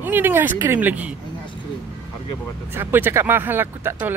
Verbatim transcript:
Ini dengan aiskrim lagi. Harga berapa tu? Siapa cakap mahal aku tak tahu.